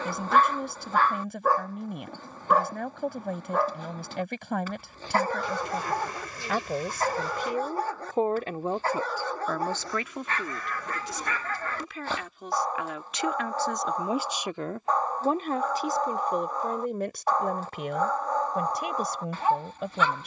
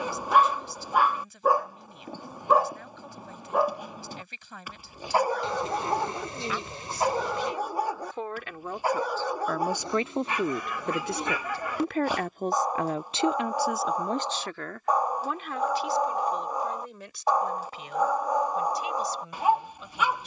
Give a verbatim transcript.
It is indigenous to the plains of Armenia. It is now cultivated in almost every climate, temperate and tropical. Apples, peel, cored, and well cooked, are a most grateful food for the district. Unpared apples allow two ounces of moist sugar, one half teaspoonful of finely minced lemon peel, one tablespoonful of lemon